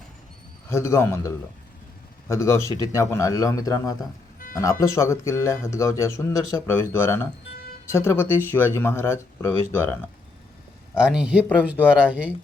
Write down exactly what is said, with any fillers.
हदगावमधलं हदगाव सिटीतने आपण आलेलो आहोत मित्रांनो आता, आणि आपलं स्वागत केलेलं आहे हदगावच्या सुंदरशा प्रवेशद्वारानं, छत्रपती शिवाजी महाराज प्रवेशद्वारानं. आणि हे प्रवेशद्वार आहे